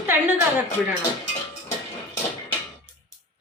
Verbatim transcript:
ತಣ್ಣಗಾಗಕ್ಕೆ ಬಿಡೋಣ.